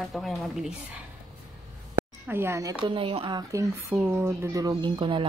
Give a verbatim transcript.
Ito kaya mabilis. Ayan, ito na yung aking food. Dudurugin ko na lang.